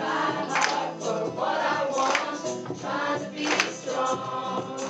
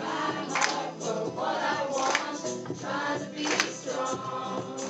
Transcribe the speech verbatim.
Fight hard for what I want, trying to be strong.